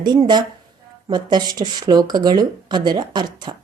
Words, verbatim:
ದಿಂದ ಮತ್ತಷ್ಟು ಶ್ಲೋಕಗಳು, ಅದರ ಅರ್ಥ.